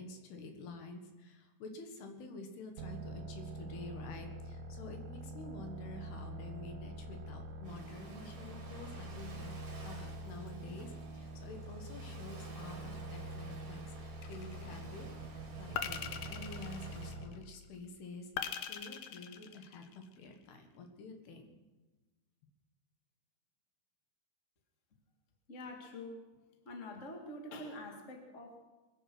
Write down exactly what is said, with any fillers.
to eight lines, which is something we still try to achieve today, right? So it makes me wonder how they manage without modern measuring tools like we have nowadays. So it also shows how the tech reflects daily habit, like areas or storage spaces. They were really ahead of their time. What do you think? Yeah, true. Another beautiful aspect of